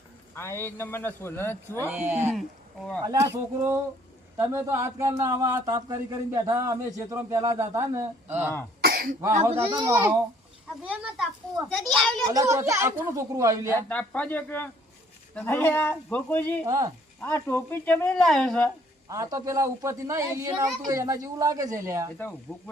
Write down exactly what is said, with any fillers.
આ એક નંબરના સોલર છો. અલ્યા છોકરો તમે તો આજકાલ ના આવા તાપ કરી કરીને બેઠા. અમે ક્ષેત્રો પેલા જતા ને વાહો જતા વાહો છોકરું આવ્યું તાપવા જે ગોકુજી આ ટોપી ચમડી લાવ્યો છે. આ તો પેલા ઉપરથી ના એલિયન આવતું હોય એના જેવું લાગે છે.